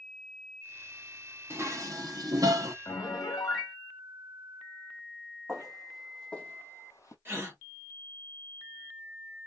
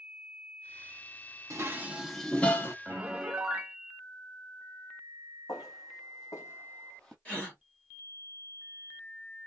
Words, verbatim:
(no speech)